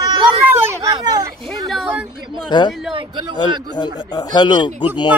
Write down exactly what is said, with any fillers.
Hello, good morning.